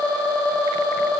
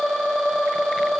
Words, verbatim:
(no speech)